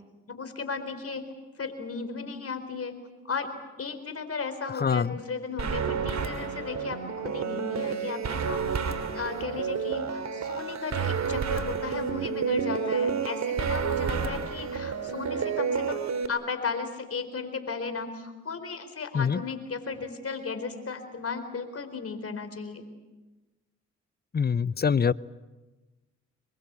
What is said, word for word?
अब उसके बाद देखिए फिर नींद भी नहीं आती है और एक दिन अगर ऐसा हो गया, हाँ, दूसरे दिन हो गया, फिर तीसरे दिन से देखिए आपको खुद ही नींद नहीं आएगी। आपकी जो अ, कह लीजिए कि सोने का जो एक चक्र होता है वो ही बिगड़ जाता है। ऐसे में ना मुझे लगता है कि सोने से कम से कम अ, पैंतालीस से एक घंटे पहले ना कोई भी ऐसे हुँ, हुँ। आधुनिक या फिर डिजिटल गैजेट्स का इस्तेमाल बिल्कुल भी नहीं करना चाहिए। हुँ, समझा।